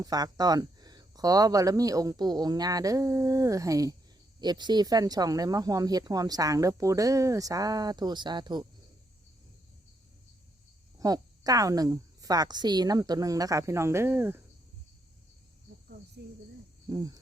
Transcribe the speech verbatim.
ฝากตอนขอบารมีองค์ปู่องค์ย่าเด้อให้เอฟซีแฟนช่องได้มาห่วมเฮ็ดห่วมสางเด้อปู่เด้อสาธุสาธุหกเก้าหนึ่งฝากซีน้ำตัวหนึ่งนะคะพี่น้องเด้อหกเก้าสี่ไปเลย